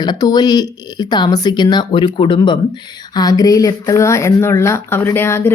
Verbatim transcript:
വെള്ളത്തൂവലിൽ താമസിക്കുന്ന ഒരു കുടുംബം ആഗ്രയിൽ എത്തുക എന്നുള്ള അവരുടെ ആഗ്രഹം